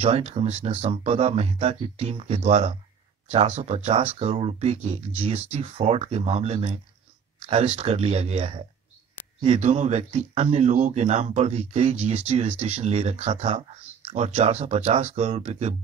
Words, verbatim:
Joint commissioner संपदा मेहता की team के द्वारा चार सौ पचास करोड़ रुपए के जीएसटी फ्रॉड के मामले में अरेस्ट कर लिया गया है। ये दोनों व्यक्ति अन्य लोगों के नाम पर भी कई जीएसटी रजिस्ट्रेशन ले रखा था और चार सौ पचास करोड़ रुपए के